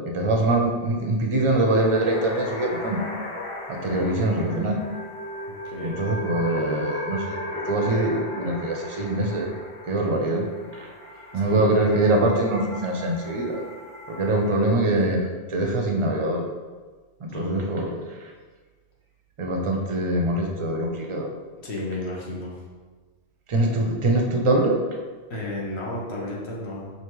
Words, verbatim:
Que te va a sonar un pitido, no te puede hablar directamente, así que bueno, la televisión solucionar. Entonces, pues, no sé, estuvo así durante casi seis meses. Qué barbaridad. No me puedo creer que ir a parche no funcionase enseguida, porque era un problema que te deja sin navegador. Entonces, pues, es bastante molesto y complicado. Sí, me imagino. ¿Tienes tu, ¿tienes tu tablet? Eh, no, tabletas no.